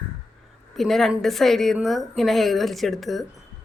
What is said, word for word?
പിന്നെ രണ്ട് സൈഡിൽ നിന്ന് ഇങ്ങനെ ഹെയർ വലിച്ചെടുത്ത്